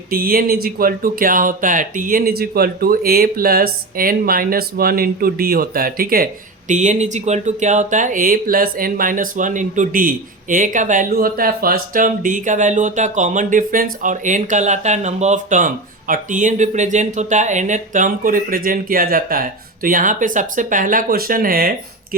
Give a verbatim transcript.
T N is equal to क्या होता है, T N is equal to A plus N minus one into D होता है, ठीक है। T N is equal to क्या होता है, ए plus N minus one into D. ए का वैल्यू होता है फर्स्ट टर्म, डी का वैल्यू होता है कॉमन डिफरेंस और एन कहलाता है नंबर ऑफ टर्म और टी एन रिप्रेजेंट होता है एन एथ टर्म को रिप्रेजेंट किया जाता है। तो यहाँ पे सबसे पहला क्वेश्चन है